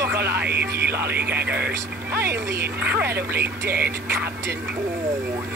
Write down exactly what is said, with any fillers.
Look alive, ye lollygaggers. I am the incredibly dead Captain Bones.